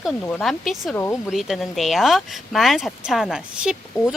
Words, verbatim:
노란빛으로 물이 뜨는데요. 만 사천 원, 십오